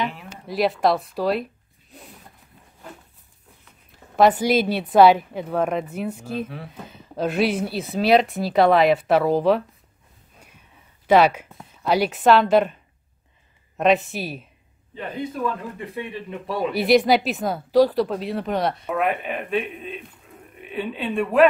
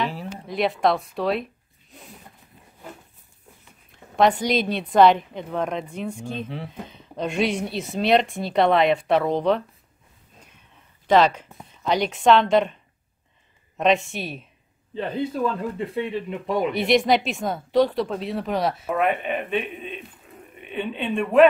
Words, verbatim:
Лев Толстой. Последний царь Эдуард Радзинский. Угу. Жизнь и смерть Николая второго. Так, Александр России. Yeah, he's the one who defeated Napoleon. И здесь написано, тот, кто победил Наполеона. All right, uh, the, in, in the West,